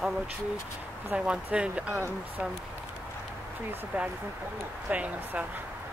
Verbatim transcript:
Dollar Tree because I wanted um, some freezer bags and things. So